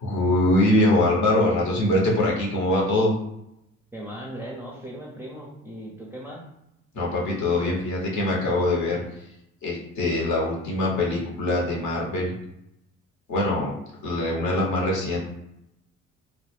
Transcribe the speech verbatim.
Uy, viejo Álvaro, rato sin verte por aquí, ¿cómo va todo? ¿Qué más, Andrés? No, firme, primo. ¿Y tú qué más? No, papi, todo bien. Fíjate que me acabo de ver este, la última película de Marvel. Bueno, la- una de las más recientes.